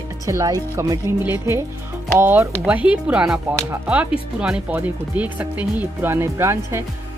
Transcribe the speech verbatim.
अच्छे like comment भी मिले थे। और वही पुराना पौधा, आप इस पुराने पौधे को देख सकते हैं, ये पुराने ब्रांच है,